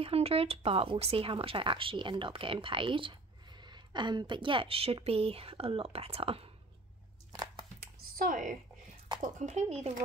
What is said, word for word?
hundred, but we'll see how much I actually end up getting paid. Um, but yeah, it should be a lot better. So I've got completely the